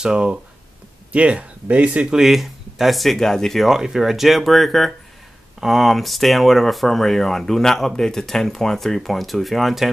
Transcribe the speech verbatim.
So yeah, basically that's it, guys. If you're if you're a jailbreaker, um, stay on whatever firmware you're on. Do not update to ten point three point two. If you're on ten